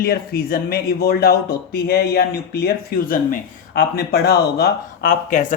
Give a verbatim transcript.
Nuclear fission में evolve out होती है या न्यूक्लियर फ्यूजन में? आपने पढ़ा होगा, आप कह सकते